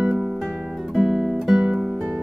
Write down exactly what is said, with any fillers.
(no speech)